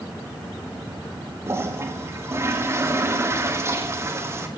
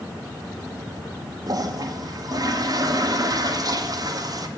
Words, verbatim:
(no speech)